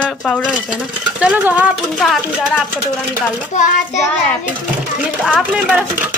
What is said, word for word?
Powder होता है ना। चलो तो हाँ, आप उनका हाथ निकाला, आप कटोरा निकाल लो। तो आप में बर्फ